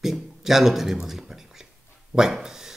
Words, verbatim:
Bien, ya lo tenemos disponible. Bueno.